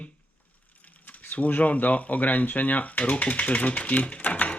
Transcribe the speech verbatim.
służą do ograniczenia ruchu przerzutki